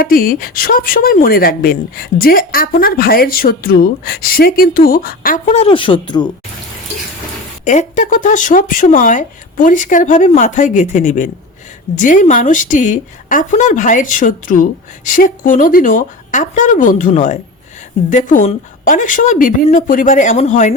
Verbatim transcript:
কথাটি সব সময় মনে রাখবেন যে আপনার ভাইয়ের শত্রু সে কিন্তু আপনারও শত্রু। একটা কথা সব সময় পরিষ্কারভাবে মাথায় গেঁথে নেবেন, যে মানুষটি আপনার ভাইয়ের শত্রু সে কোনোদিনও আপনারও বন্ধু নয়। দেখুন, অনেক সময় বিভিন্ন পরিবারে এমন হয় না